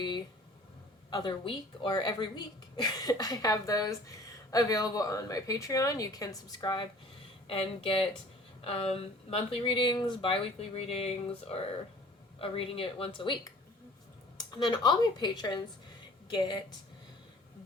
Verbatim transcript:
every other week or every week. I have those available on my Patreon. You can subscribe and get um, monthly readings, bi-weekly readings, or a reading it once a week. And then all my patrons get